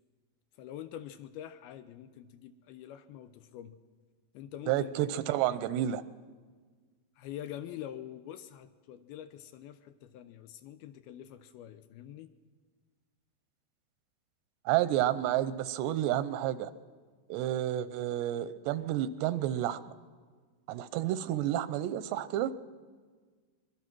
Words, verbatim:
فلو انت مش متاح عادي ممكن تجيب اي لحمه وتفرمها. انت ده ممكن الكتف طبعا جميلة. هي جميله، وبص هتودي لك الصينيه في حته تانية، بس ممكن تكلفك شويه، فاهمني؟ عادي يا عم عادي، بس قول لي أهم حاجة. آه، آه، جنب ال- جنب اللحمة هنحتاج نفرم اللحمة دي، صح كده؟